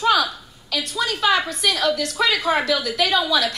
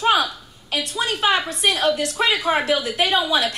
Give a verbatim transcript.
Trump and twenty-five percent of this credit card bill that they don't want to pay.